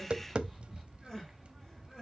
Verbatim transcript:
(no speech)